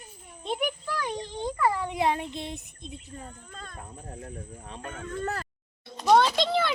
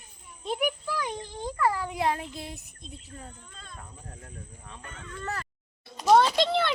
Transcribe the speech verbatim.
ഇതിപ്പോ ഈ കളറിലാണ് ഗേസ് ഇരിക്കുന്നത്. ബോട്ടിങ്